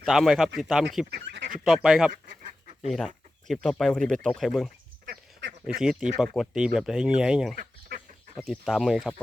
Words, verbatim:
ตามไปครับติดตามคลิปคลิปต่อไปครับนี่แหละคลิปต่อไปพอดีไปตกไข่เบิ้งวิธีตีปรากฏตีแบบไหนเงี้ยอย่างก็ติดตามเลยครับ